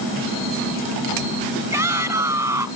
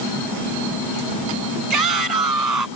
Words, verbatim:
Get off!